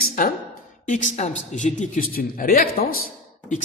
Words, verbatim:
X un. X un, j'ai dit que c'est une réactance.